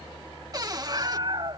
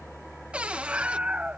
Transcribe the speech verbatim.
(no speech)